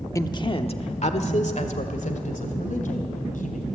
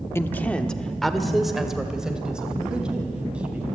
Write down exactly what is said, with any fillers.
In Kent, abbesses as representatives of religion came in.